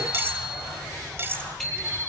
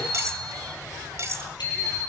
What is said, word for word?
(no speech)